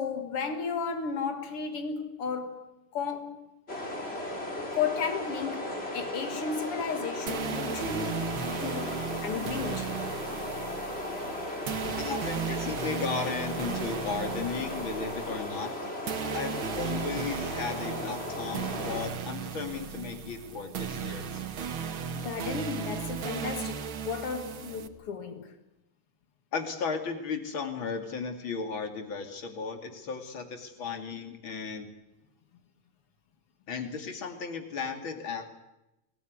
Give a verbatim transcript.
when you are not reading or co- contemplating an ancient civilization, you choose and read. I've been recently gotten into gardening, believe it or not. I've always had a black thumb, but I'm determined to make it work this year. Gardening, that's a fantastic. What are you growing? I've started with some herbs and a few hardy vegetables. It's so satisfying and and to see something you planted